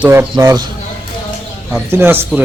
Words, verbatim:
তো আপনার দিনাজপুরে